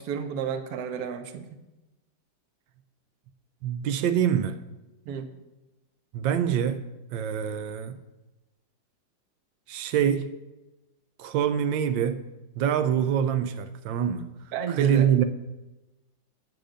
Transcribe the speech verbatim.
istiyorum. Buna ben karar veremem çünkü. Bir şey diyeyim mi? Hı. Bence eee, şey Call Me Maybe daha ruhu olan bir şarkı, tamam mı? Bence Clean de. ile